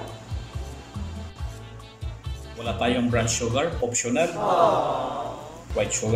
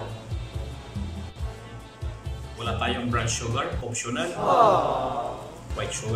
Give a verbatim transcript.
Wala tayong brown sugar, optional. Aww. White sugar.